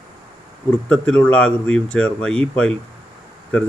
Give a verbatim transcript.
വൃത്തത്തിലുള്ള ആകൃതിയും ചേർന്ന ഈ ഫയൽ തിരഞ്ഞെടുക്കുക.